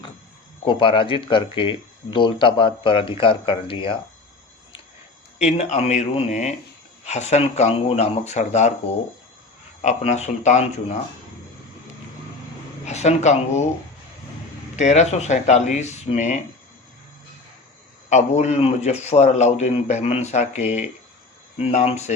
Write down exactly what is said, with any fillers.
को पराजित करके दौलताबाद पर अधिकार कर लिया। इन अमीरों ने हसन कांगू नामक सरदार को अपना सुल्तान चुना। हसन कांगू तेरह सौ सैंतालीस में अबुल मुजफ्फर अलाउद्दीन बहमन शाह के नाम से